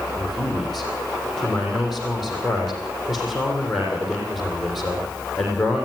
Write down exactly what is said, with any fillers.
Refuse. To my no small surprise, Mister Solomon Randall again presented himself, and drawing